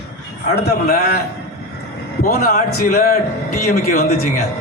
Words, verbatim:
அடுத்தப்பல போன ஆட்சியில் டிஎம்கே வந்துச்சுங்க.